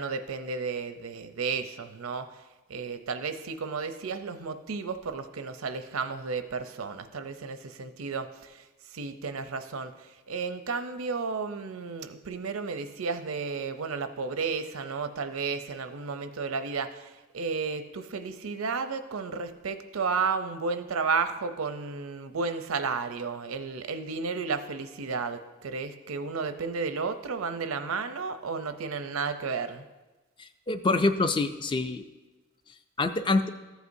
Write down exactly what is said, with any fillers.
no depende de, de, de ellos, ¿no? Eh, tal vez sí, como decías, los motivos por los que nos alejamos de personas, tal vez en ese sentido sí tenés razón. En cambio, primero me decías de, bueno, la pobreza, ¿no? Tal vez en algún momento de la vida. Eh, tu felicidad con respecto a un buen trabajo con buen salario, el, el dinero y la felicidad, ¿crees que uno depende del otro, van de la mano o no tienen nada que ver? Eh, por ejemplo, sí, sí. Antes, antes,